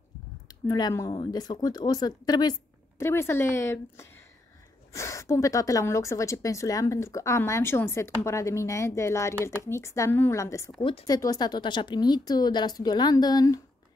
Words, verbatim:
Nu le-am desfăcut. O să trebuie, trebuie să le pun pe toate la un loc să văd ce pensule am, pentru că am, mai am și eu un set cumpărat de mine de la Real Techniques, dar nu l-am desfăcut. Setul ăsta tot așa primit de la Studio London.